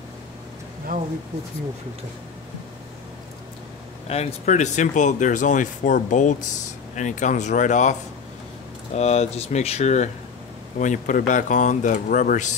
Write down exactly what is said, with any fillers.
Now we put new filter. And it's pretty simple. There's only four bolts and it comes right off. Uh, just make sure when you put it back on, the rubber